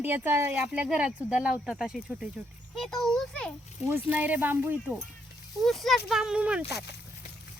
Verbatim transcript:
याचा आपल्या घरात सुद्धा लावतात असे छोटे छोटे. हे तो ऊस आहे. ऊस नाही रे, बांबू आहे तो. ऊसलाच बांबू म्हणतात.